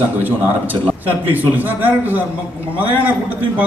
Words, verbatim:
அங்க வச்சு ஒன்று ஆரம்பிச்சிடலாம் சார். ப்ளீஸ் சொல்லுங்க சார். டைரக்டர் சார் மலையான கூட்டத்தையும்